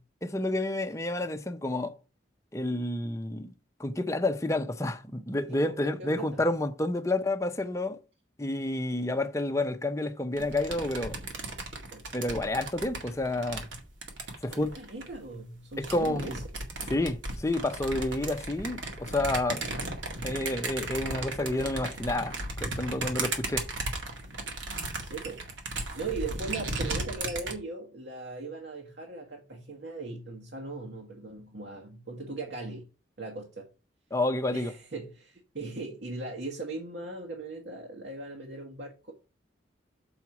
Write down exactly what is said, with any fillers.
Eso es lo que a mí me, me llama la atención, como el... ¿Con qué plata al final? O sea, de- deben ¿Con tener, qué deben juntar plata? un montón de plata para hacerlo y aparte, el, bueno, el cambio les conviene a Cairo, pero, pero igual es harto tiempo, o sea, se Son fue... caletas, po. Son Es súper como... meses. Sí, sí, para sobrevivir así, o sea, eh, eh, es una cosa que yo no me imaginaba cuando, cuando lo escuché. Sí, po. No, y después la camioneta que iba a ver yo la iban a dejar a Cartagena de... O sea, no, no, perdón, como a... Ponte tú que a Cali, a la costa. Oh, qué cuático. Y, y la- y esa misma camioneta la iban a meter a un barco